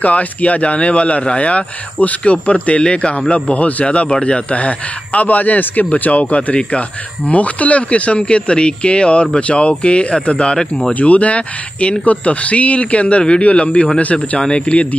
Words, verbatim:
काश्त किया जाने वाला राया, उसके ऊपर तेले का हमला बहुत ज़्यादा बढ़ जाता है। अब आ जाए इसके बचाव का तरीका। मुख्तलिफ़ किस्म के तरीके और बचाव के तदारक मौजूद हैं। इनको तफसील के अंदर वीडियो लंबी होने से बचाने के लिए